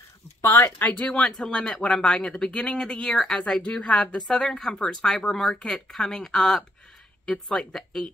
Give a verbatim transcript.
But I do want to limit what I'm buying at the beginning of the year, as I do have the Southern Comforts Fiber Market coming up. It's like the